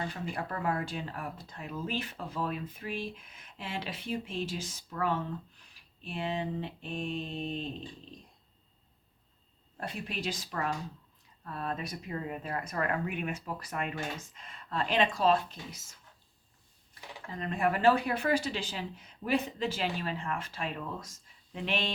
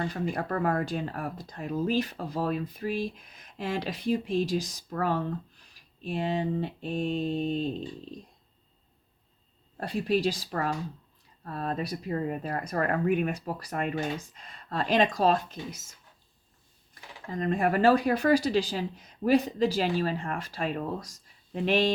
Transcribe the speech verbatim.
from the upper margin of the title leaf of volume three, and a few pages sprung in a a few pages sprung. Uh, there's a period there. Sorry, I'm reading this book sideways. Uh, in a cloth case. And then we have a note here, first edition with the genuine half titles, the name.